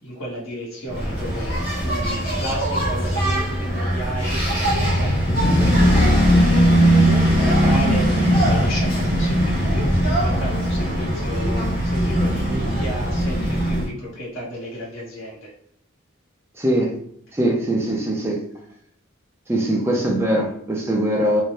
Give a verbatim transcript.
in quella direzione dove non il classico mediale riesce un servizio di nicchia sempre più di proprietà delle grandi aziende. Sì, sì, sì, sì, sì, sì, sì, sì, questo è vero, questo è vero.